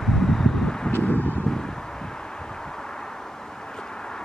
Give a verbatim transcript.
(no speech)